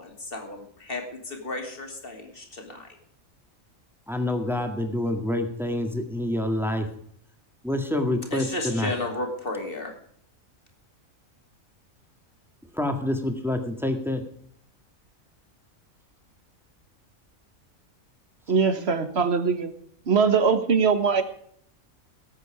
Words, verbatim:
So I'm happy to grace your stage tonight. I know God been doing great things in your life. What's your request tonight? It's just tonight? General prayer. Prophetess, would you like to take that? Yes, sir. Hallelujah. Mother, open your mic.